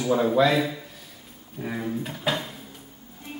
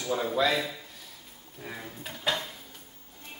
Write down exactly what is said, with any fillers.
what I weigh. Um,